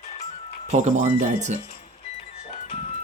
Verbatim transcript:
Pokemon, that's it.